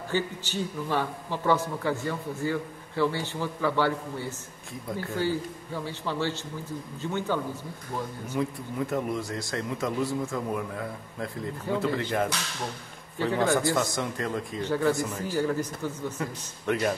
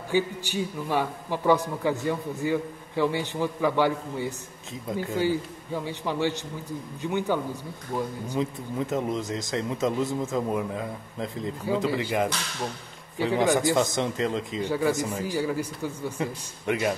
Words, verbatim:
repetir numa uma próxima ocasião, fazer realmente um outro trabalho como esse. Que bacana. Foi realmente uma noite muito, de muita luz, muito boa mesmo. Muito, muita luz, é isso aí, muita luz e muito amor, né, né Felipe? Realmente, muito obrigado. Muito bom. Foi uma agradeço, satisfação tê-lo aqui. Eu agradeci e agradeço a todos vocês. Obrigado.